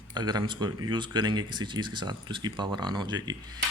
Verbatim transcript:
अगर हम इसको यूज़ करेंगे किसी चीज़ के साथ तो इसकी पावर ऑन हो जाएगी।